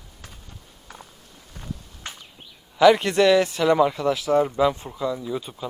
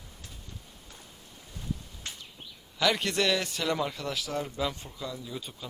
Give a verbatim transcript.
Herkese selam arkadaşlar. Ben Furkan. YouTube kanalı